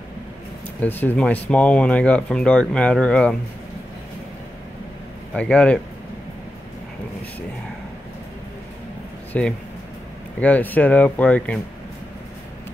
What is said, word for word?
This is my small one I got from Dark Matter. Um, I got it. Let me see. See, I got it set up where I can